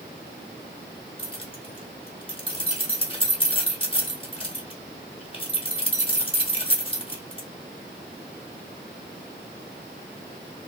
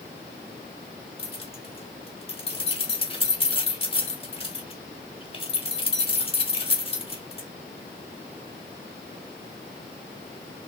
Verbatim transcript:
(no speech)